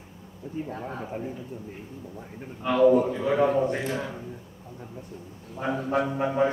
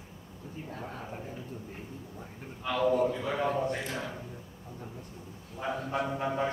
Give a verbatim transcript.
แล้วที่บอกว่าแบตเตอรี่มันส่วนไหนที่บอกว่าไอ้นั่นมันเอาหรือว่าเราลงไปนะมันมันมันมัน